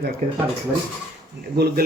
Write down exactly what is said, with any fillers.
ਕਰਕੇ ਦਿਖਾ ਦੇ ਇੱਕ ਵਾਰੀ ਗੁਲਗੁਲੇ